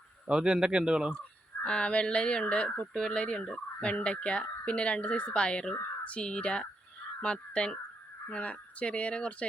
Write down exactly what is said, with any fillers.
എന്തൊക്കെയുണ്ട്? ആ വെള്ളരി ഉണ്ട്, പൊട്ടുവെള്ളരി ഉണ്ട്, വെണ്ടയ്ക്ക, പിന്നെ രണ്ട് സൈസ് പയറ്, ചീര, മത്തൻ, അങ്ങനെ ചെറിയ ചെറിയ കുറച്ച്